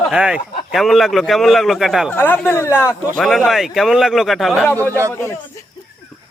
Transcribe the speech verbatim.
হ্যাঁ, কেমন লাগলো কেমন লাগলো কাঁঠাল? আলহামদুলিল্লাহ। মানন ভাই কেমন লাগলো কাঁঠাল?